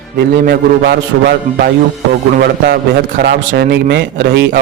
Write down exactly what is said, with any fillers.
दिल्ली में गुरुवार सुबह वायु गुणवत्ता बेहद खराब श्रेणी में रही